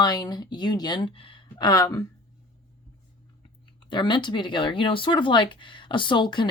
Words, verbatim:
union. Um, they're meant to be together, you know, sort of like a soul connection.